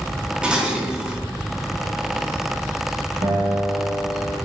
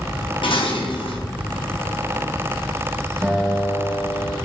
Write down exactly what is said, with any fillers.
(no speech)